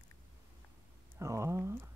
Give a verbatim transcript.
Aww.